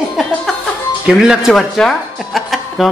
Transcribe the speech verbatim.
কেমন লাগছে বাচ্চা?